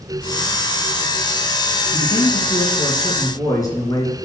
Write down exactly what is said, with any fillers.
Begin to feel for a certain voice in a way